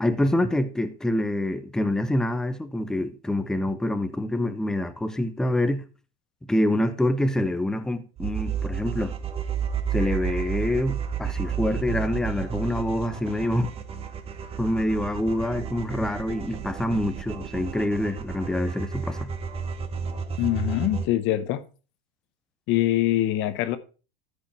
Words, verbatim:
Hay personas que, que, que, le, que no le hace nada a eso, como que, como que no, pero a mí como que me, me da cosita ver que un actor que se le ve una, com- un- por ejemplo, se le ve así fuerte y grande, andar con una voz así medio, pues medio aguda, es como raro y, y pasa mucho, o sea, increíble la cantidad de veces que eso pasa. Ujú, sí, cierto. Y a Carlos.